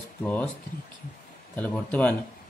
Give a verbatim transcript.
Plus three Q. তাহলে বর্তমান